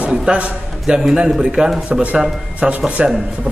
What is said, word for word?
fasilitas jaminan diberikan sebesar seratus persen.